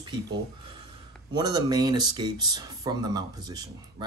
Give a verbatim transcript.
people one of the main escapes from the mount position, right?